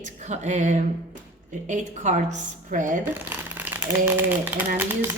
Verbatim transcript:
eight, uh, eight card spread, uh, and I'm using